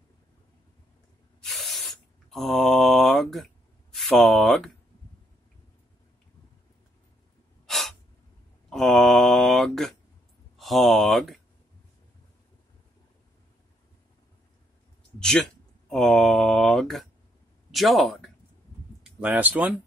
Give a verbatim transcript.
Fog, fog. Og, hog. J, og, jog. Last one.